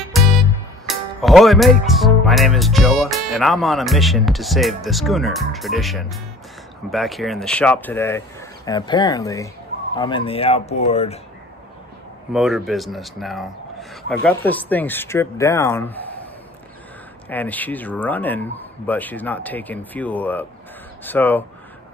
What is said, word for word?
Ahoy mates! My name is Joa and I'm on a mission to save the schooner tradition. I'm back here in the shop today and apparently I'm in the outboard motor business now. I've got this thing stripped down and she's running, but she's not taking fuel up. So